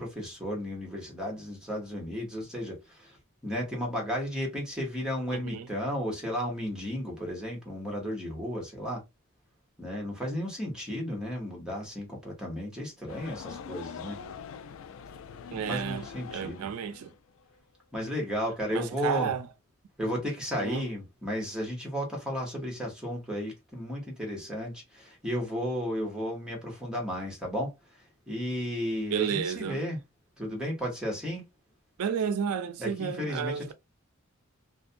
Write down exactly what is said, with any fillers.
professor em universidades nos Estados Unidos, ou seja, né, tem uma bagagem, de repente você vira um ermitão, ou sei lá, um mendigo, por exemplo, um morador de rua, sei lá, né? Não faz nenhum sentido, né, mudar assim completamente, é estranho essas coisas, né? Não faz nenhum É, é, sentido. realmente. Mas legal, cara, eu Mas, vou, cara, eu vou ter que uhum, sair, mas a gente volta a falar sobre esse assunto aí, que é muito interessante, e eu vou, eu vou me aprofundar mais, tá bom? E a gente se beleza. vê, tudo bem? Pode ser assim? Beleza, a gente É se que vê. infelizmente Ah, eu